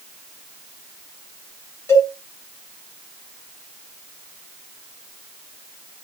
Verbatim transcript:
(no speech)